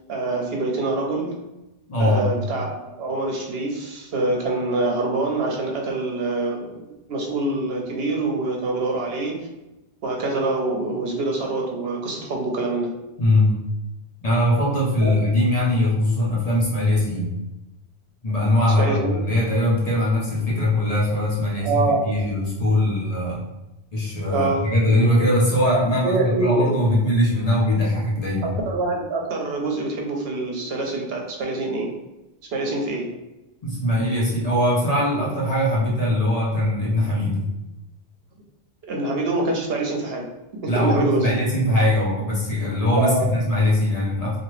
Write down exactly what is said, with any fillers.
آه، في بيتنا رجل. آه، اه. بتاع عمر الشريف. آه، كان هربان عشان قتل آه، مسؤول كبير وكانوا بيدوروا عليه، وهكذا بقى، و- وزبيدة ثروت وقصة حب وكلام من ده. امم انا بفضل في القديم يعني، خصوصا افلام اسماعيل ياسين بانواعها إسماعيل بقى، ياسين. اللي هي تقريبا بتتكلم عن نفس الفكره كلها، سواء اسماعيل ياسين في اه. الجيش، الاسطول، آه، إيش آه، اه. حاجات غريبه كده، بس هو مهما هي تتفرج عليها برضه ما دي بتملش منها وبيضحكك دايما. أكتر واحد أكتر جزء بتحبه في السلاسل بتاعت إسماعيل ياسين إيه؟ إسماعيل ياسين في إيه؟ اسماعيل ياسين هو بصراحه اكتر حاجه حبيتها اللي هو كان ابن حميدو. ابن حميدو ما كانش إسماعيل ياسين في حاجة. لا ابن هو كان حميدو بس. اسماعيل ياسين في حاجه برضه، بس اللي هو بس اه. كان اسماعيل ياسين يعني من اكتر